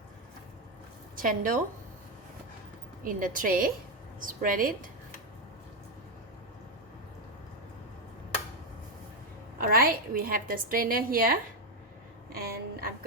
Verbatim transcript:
chendol in the tray. Spread it. Alright, we have the strainer here, and I'm